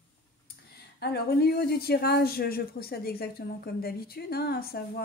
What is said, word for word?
Alors, au niveau du tirage, je procède exactement comme d'habitude, hein, à savoir